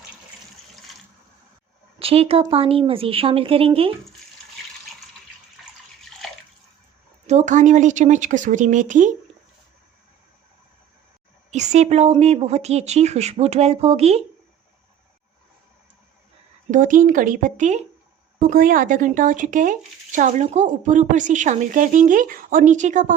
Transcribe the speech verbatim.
छः कप पानी मज़ीद शामिल करेंगे। दो खाने वाले चम्मच कसूरी मेथी। इससे पुलाव में बहुत ही अच्छी खुशबू डेवलप होगी। दो तीन कड़ी पत्ते। कुक हुए आधा घंटा हो चुका है। चावलों को ऊपर ऊपर से शामिल कर देंगे और नीचे का